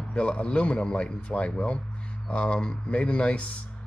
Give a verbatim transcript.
aluminum Leighton flywheel. Um, made a nice